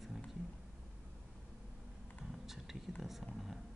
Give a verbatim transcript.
अच्छा ठीक है दस होना है।